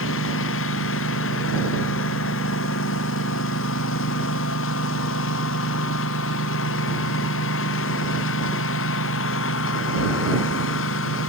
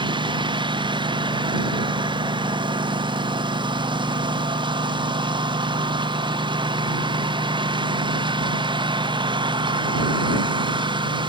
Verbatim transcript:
(no speech)